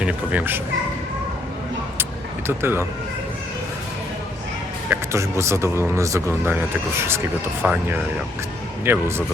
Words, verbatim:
nie powiększy. I to tyle. Jak ktoś był zadowolony z oglądania tego wszystkiego, to fajnie. Jak nie był zadowolony,